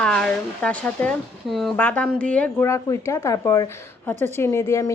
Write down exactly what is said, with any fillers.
আর তার সাথে বাদাম দিয়ে গুঁড়া কুইটা তারপর হচ্ছে চিনি দিয়ে